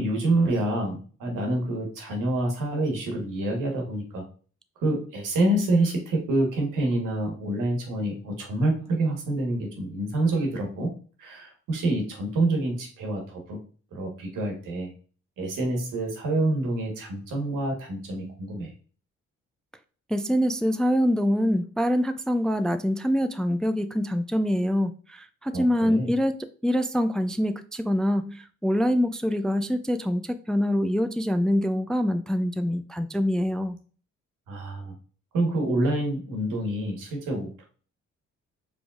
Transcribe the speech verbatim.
요즘 말이야, 아, 나는 그 자녀와 사회 이슈를 이야기하다 보니까 그 에스엔에스 해시태그 캠페인이나 온라인 청원이 어, 정말 빠르게 확산되는 게 좀 인상적이더라고. 혹시 이 전통적인 집회와 더불어 비교할 때 에스엔에스 사회운동의 장점과 단점이 궁금해. 에스엔에스 사회운동은 빠른 확산과 낮은 참여 장벽이 큰 장점이에요. 어, 하지만 그래. 일회, 일회성 관심에 그치거나 온라인 목소리가 실제 정책 변화로 이어지지 않는 경우가 많다는 점이 단점이에요. 아, 그럼 그 온라인 운동이 실제